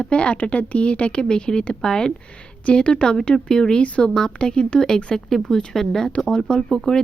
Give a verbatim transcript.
আটাটা দিয়ে এটাকে মেখে নিতে পারেন। যেহেতু টমেটোর পিউরি, সো মাপটা কিন্তু এক্স্যাক্টলি বুঝবেন না, তো অল্প অল্প করে